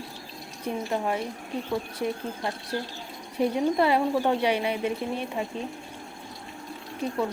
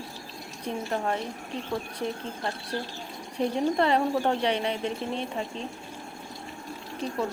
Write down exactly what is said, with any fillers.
চিন্তা হয় কি করছে কি খাচ্ছে, সেই জন্য তো আর এখন কোথাও যাই না, এদেরকে নিয়ে থাকি। কি করব।